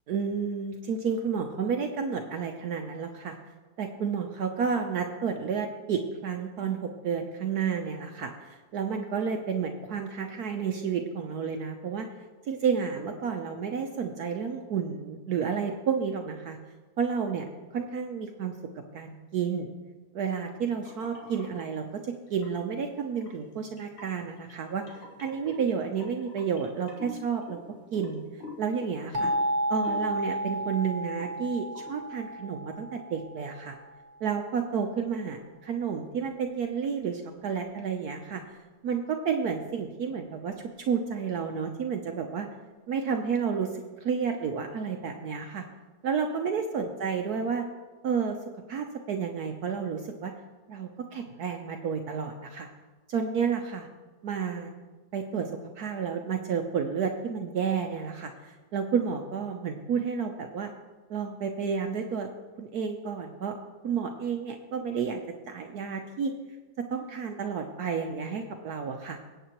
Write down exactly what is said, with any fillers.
อืมจริงๆคุณหมอเขาไม่ได้กำหนดอะไรขนาดนั้นหรอกค่ะแต่คุณหมอเขาก็นัดตรวจเลือดอีกครั้งตอนหกเดือนข้างหน้าเนี่ยแหละค่ะแล้วมันก็เลยเป็นเหมือนความท้าทายในชีวิตของเราเลยนะเพราะว่าจริงๆอะเมื่อก่อนเราไม่ได้สนใจเรื่องหุ่นหรืออะไรพวกนี้หรอกนะคะเพราะเราเนี่ยค่อนข้างมีความสุขกับการกินเวลาที่เราชอบกินอะไรเราก็จะกินเราไม่ได้คำนึงถึงโภชนาการอะนะคะว่าอันนี้มีประโยชน์อันนี้ไม่มีประโยชน์เราแค่ชอบเราก็กินแล้วอย่างเงี้ยค่ะ เออเราเนี่ยเป็นคนหนึ่งนะที่ชอบทานขนมมาตั้งแต่เด็กเลยอะค่ะแล้วพอโตขึ้นมาอะขนมที่มันเป็นเยลลีหรือช็อกโกแลตอะไรอย่างเงี้ยค่ะมันก็เป็นเหมือนสิ่งที่เหมือนแบบว่าชุบชูใจเราเนาะที่เหมือนจะแบบว่าไม่ทำให้เรารู้สึกเครียดหรือว่าอะไรแบบเนี้ยค่ะแล้วเราก็ไม่ได้สนใจด้วยว่าเออสุขภาพจะเป็นยังไงเพราะเรารู้สึกว่าเราก็แข็งแรงมาโดยตลอดอะค่ะจนเนี่ยแหละค่ะมาไปตรวจสุขภาพแล้วมาเจอผลเลือดที่มันแย่เนี่ยแหละค่ะ แล้วคุณหมอก็เหมือนพูดให้เราแบบว่าลองไปพยายามด้วยตัวคุณเองก่อนเพราะคุณหมอเองเนี่ยก็ไม่ได้อยากจะจ่ายยาที่จะต้องทานตลอดไปอย่างเงี้ยให้กับเราอะค่ะ